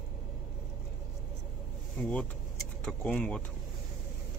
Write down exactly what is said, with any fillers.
Вот в таком вот